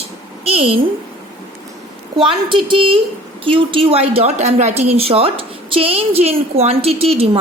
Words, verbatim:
in quantity Q T Y dot, I am writing in short, change in quantity demand